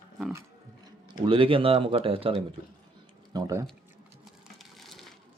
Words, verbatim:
ഉള്ളിലേക്ക് എന്നാൽ നമുക്ക് ആ ടേസ്റ്റ് അറിയാൻ പറ്റും. നോട്ടെ